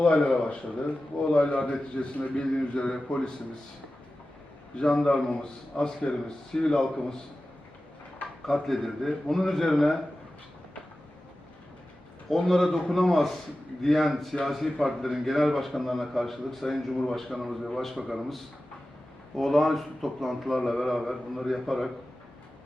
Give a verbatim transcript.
Olaylara başladı. Bu olaylar neticesinde bildiğiniz üzere polisimiz, jandarmamız, askerimiz, sivil halkımız katledildi. Bunun üzerine onlara dokunamaz diyen siyasi partilerin genel başkanlarına karşılık Sayın Cumhurbaşkanımız ve Başbakanımız olağanüstü toplantılarla beraber bunları yaparak